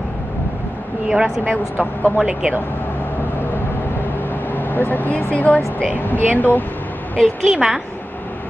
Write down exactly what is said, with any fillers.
Y ahora sí me gustó cómo le quedó. Pues aquí sigo este, viendo el clima.